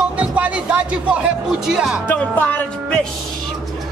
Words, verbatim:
Não tem qualidade e vou repudiar. Então para de peixe.